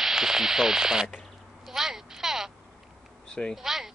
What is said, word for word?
Just unfolds back. One, four. See? One.